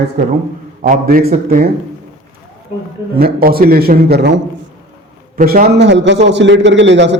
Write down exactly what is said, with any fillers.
कर रहा हूँ, आप देख सकते हैं मैं ऑसिलेशन कर रहा हूँ। प्रशांत मैं हल्का सा ऑसिलेट करके ले जा सकता